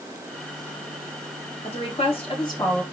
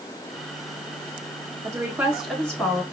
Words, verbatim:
At the request of his followers,